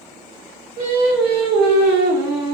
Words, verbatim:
(no speech)